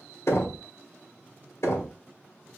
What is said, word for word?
(no speech)